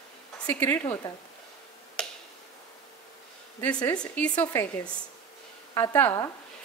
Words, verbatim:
Secrete होतात. This is oesophagus. आता